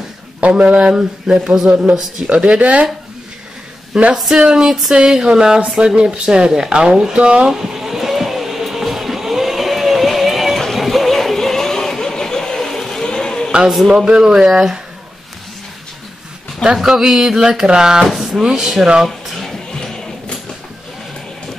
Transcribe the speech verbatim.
omylem nepozorností odjede. Na silnici ho následně přejede auto. A z mobilu je takovýhle krásný šrot.